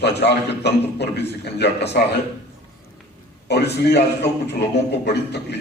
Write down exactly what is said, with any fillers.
प्रचार के तंत्र पर भी शिकंजा कसा है और इसलिए आजकल कुछ लोगों को बड़ी तकलीफ